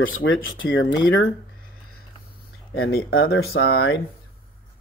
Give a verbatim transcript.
your switch to your meter, and the other side